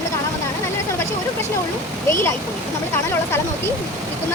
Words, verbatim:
കാണാവുന്നതാണ്. നല്ല രസമാണ്. പക്ഷേ ഒരു പ്രശ്നമേ ഉള്ളൂ, വെയിലായി പോയി. നമ്മൾ തണലുള്ള സ്ഥലം നോക്കി നിൽക്കുന്ന